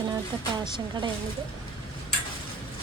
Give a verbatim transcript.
അതിനകത്ത് ഫാഷൻ കടയാണിത്.